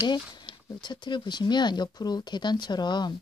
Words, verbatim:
이 차트를 보시면 옆으로 계단처럼